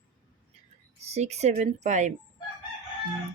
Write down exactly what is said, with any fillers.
six seven five.